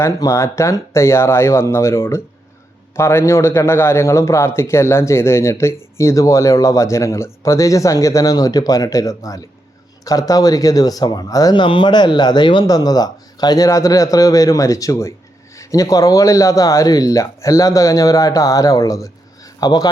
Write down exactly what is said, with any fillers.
മാറ്റാൻ തയ്യാറായി വന്നവരോട് പറഞ്ഞു കൊടുക്കേണ്ട കാര്യങ്ങളും പ്രാർത്ഥിക്കുക എല്ലാം ചെയ്തു കഴിഞ്ഞിട്ട് ഇതുപോലെയുള്ള വചനങ്ങൾ, പ്രത്യേകിച്ച് സങ്കീർത്തനം നൂറ്റി പതിനെട്ട് ഇരുപത്തിനാല് കർത്താവ് ഒരുക്കിയ ദിവസമാണ്. അത് നമ്മുടെ അല്ല, ദൈവം തന്നതാണ്. കഴിഞ്ഞ രാത്രി എത്രയോ പേര് മരിച്ചുപോയി. ഇനി കുറവുകളില്ലാത്ത ആരും ഇല്ല, എല്ലാം തികഞ്ഞവരായിട്ട് ആരാ ഉള്ളത്? അപ്പോൾ